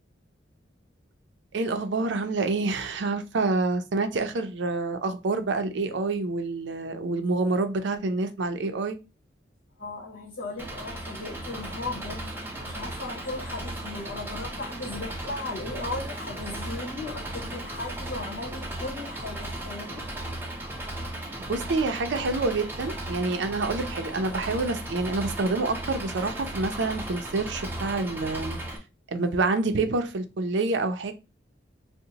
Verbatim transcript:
ايه الاخبار؟ عامله ايه؟ عارفه، سمعتي اخر آه، اخبار بقى الاي اي والمغامرات بتاعه الناس مع الاي اي؟ اه انا عايزه اقول لك انا اتفاجئت ان هو بجد مش عارفه هتلحق فيه. انا جربت احجز رحله على الاي اي حجزهولي واكتب لك حجز وعمل لي كل حاجه، تخيلي. بصي، هي حاجه حلوه جدا. يعني انا هقول لك حاجه، انا بحاول أس... يعني انا بستخدمه اكتر بصراحه في مثلا في السيرش بتاع ال... لما بيبقى عندي بيبر في الكليه او حاجه.